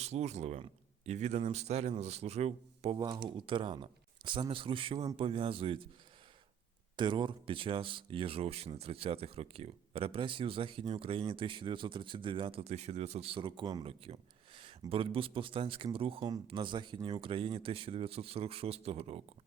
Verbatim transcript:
служливим і відданим Сталіну заслужив повагу у тирана. Саме з Хрущовим пов'язують терор під час Єжовщини тридцятих років, репресії в Західній Україні тисяча дев'ятсот тридцять дев'ятого - тисяча дев'ятсот сорокового років, боротьбу з повстанським рухом на Західній Україні тисяча дев'ятсот сорок шостого року,